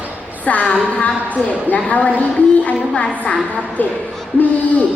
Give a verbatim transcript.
สามทับเจ็ดนะคะวันนี้พี่อนุบาลสามทับเจ็ดมี